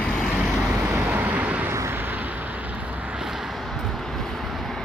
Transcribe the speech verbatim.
(no speech)